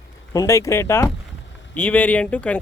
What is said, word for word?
Hyundai Creta ఈ variant కానీ